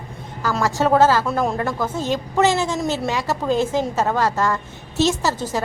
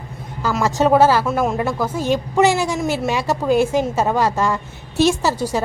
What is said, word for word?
ఆ మచ్చలు కూడా రాకుండా ఉండడం కోసం ఎప్పుడైనా కానీ మీరు మేకప్ వేసిన తర్వాత తీస్తారు చూసారా,